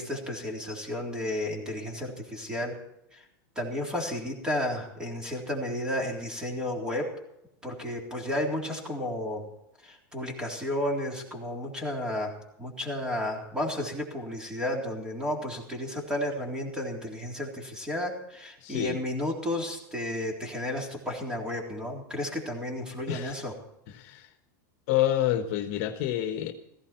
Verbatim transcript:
esta especialización de inteligencia artificial también facilita en cierta medida el diseño web, porque pues ya hay muchas como publicaciones, como mucha, mucha, vamos a decirle publicidad, donde no, pues utiliza tal herramienta de inteligencia artificial y en Sí. minutos te, te generas tu página web, ¿no? ¿Crees que también influye en eso? Ay, pues mira que